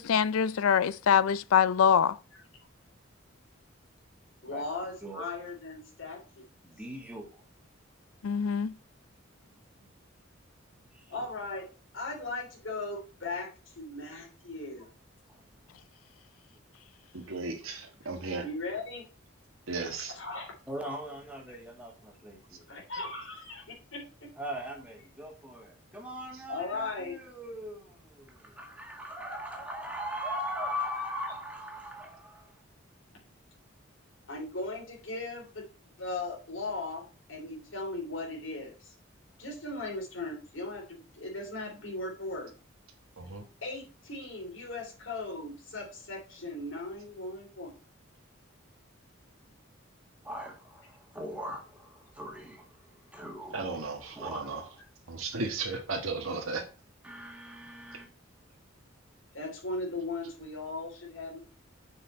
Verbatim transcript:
standards that are established by law. Laws higher than statutes. Mm-hmm. All right. I'd like to go back to Matthew. Great. I'm here. You ready? Yes. Hold on, hold on. I'm not ready. I lost my place. All right, I'm ready. Go for it. Come on now. All right. I'm going to give the, the law, and you tell me what it is. Just in layman's terms. You don't have to. It doesn't have to be word for word. Uh-huh. eighteen U S Code, subsection nine one one. Five, four, three, two. I don't know. I don't know. I'm serious. I don't know that. That's one of the ones we all should have